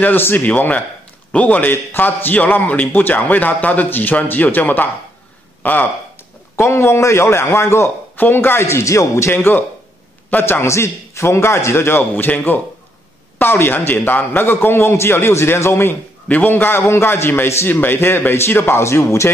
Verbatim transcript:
现在是四匹翁呢，如果你他只有那么你不讲，因为他他的脊圈只有这么大啊，公翁呢有两万个，封盖脊只有五千个，那整系封盖脊的只有五千个。道理很简单，那个公翁只有六十天寿命，你封盖封盖脊每期每天每期都保持五千。